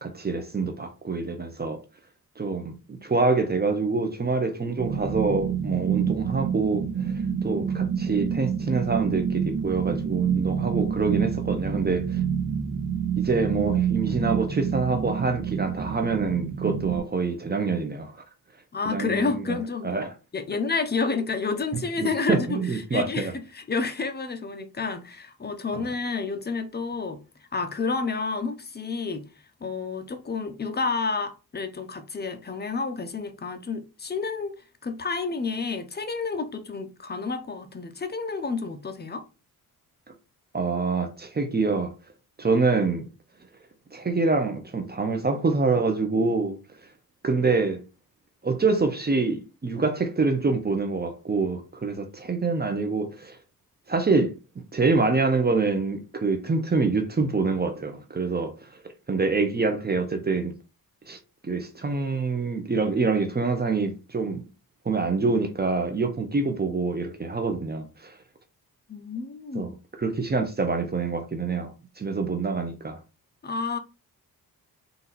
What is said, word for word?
같이 레슨도 받고 이러면서 좀 좋아하게 돼가지고 주말에 종종 가서 뭐 운동하고 또 같이 테니스 치는 사람들끼리 모여가지고 운동하고 그러긴 했었거든요. 근데 이제 뭐 임신하고 출산하고 한 기간 다 하면은 그것도 거의 재작년이네요. 아, 그래요? 그럼 재작년, 좀 아, 예- 옛날 기억이니까 요즘 취미 생활을 좀 얘기, 맞아요. 얘기해보면 좋으니까, 어, 저는 요즘에 또, 아, 그러면 혹시, 어, 조금 육아를 좀 같이 병행하고 계시니까 좀 쉬는 그 타이밍에 책 읽는 것도 좀 가능할 것 같은데, 책 읽는 건 좀 어떠세요? 아, 책이요. 저는 책이랑 좀 담을 쌓고 살아가지고 근데 어쩔 수 없이 육아책들은 좀 보는 것 같고 그래서 책은 아니고 사실 제일 많이 하는 거는 그 틈틈이 유튜브 보는 것 같아요. 그래서 근데 애기한테 어쨌든 시, 그 시청 이런 이런 게 동영상이 좀 보면 안 좋으니까 이어폰 끼고 보고 이렇게 하거든요. 음. 그래서 그렇게 시간 진짜 많이 보낸 것 같기는 해요. 집에서 못 나가니까. 아,